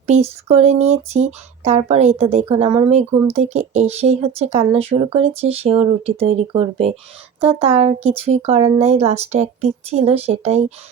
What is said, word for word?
Piece করে নিয়েছি। তারপর এই তো দেখুন আমার মেয়ে ঘুম থেকে এসেই হচ্ছে কান্না শুরু করেছে, সেও রুটি তৈরি করবে। তো তার কিছুই করার নাই, লাস্টে এক পিস ছিল সেটাই